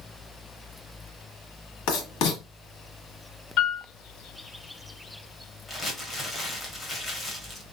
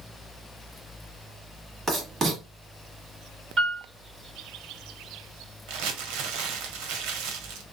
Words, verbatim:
(no speech)